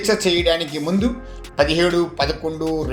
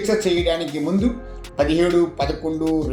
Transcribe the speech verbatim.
చేయడానికి ముందు పదిహేడు పదకొండు